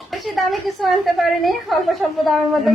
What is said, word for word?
বেশি দামি কিছু আনতে পারিনি, অল্প স্বল্প দামের মধ্যে